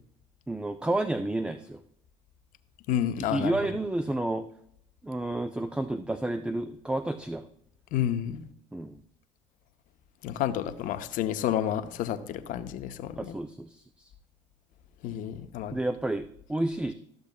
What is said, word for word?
の川には見えないですよ。うん、あ、いわゆなるほど。るその、うん、その関東で出されてる川とは違う。うん。うん。関東だとまあ普通にそのまま刺さってる感じですもんあ、ね。そうです、そうです。そうです。へえ、あ、まあ、で、やっぱり美味しい